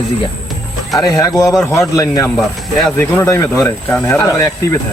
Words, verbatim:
জিগা আরে হ্যাঁ গো আবার হটলাইন নাম্বার এ যে কোনো টাইমে ধরে কারণ হ্যাঁ আবার অ্যাক্টিভে থাকে